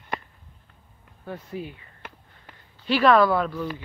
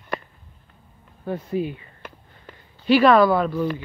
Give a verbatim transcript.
Let's see. He got a lot of blue